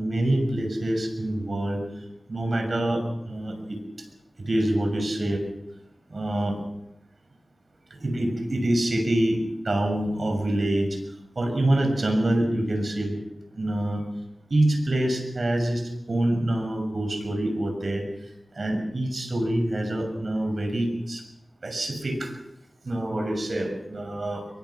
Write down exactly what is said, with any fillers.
many places in world, no matter uh, it it is what you say, uh, it, it, it is city, town, or village, or even a jungle. You can see. Uh, each place has its own uh, ghost story over there, and each story has a uh, very specific, uh, what do you say, uh,